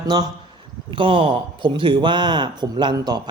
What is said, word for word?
เนาะก็ผมถือว่าผมรันต่อไป